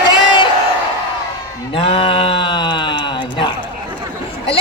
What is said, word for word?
ના ના